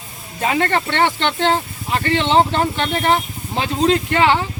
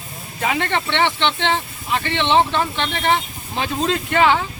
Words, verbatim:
जानने का प्रयास करते हैं आखिर ये लॉकडाउन करने का मजबूरी क्या है।